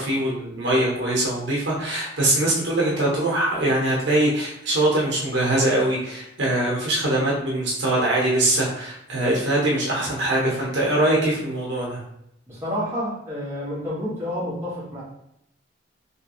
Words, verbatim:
فيه والمَيّة كويسة ونضيفة، بس الناس بتقول لك أنت هتروح يعني هتلاقي شواطئ مش مجهزة أوي، آآ ما فيش خدمات بالمستوى العالي لسه، آآ الفنادق مش أحسن حاجة، فأنت إيه رأيك إيه في الموضوع ده؟ بصراحة آآ من تجربتي آه متّفق معاك.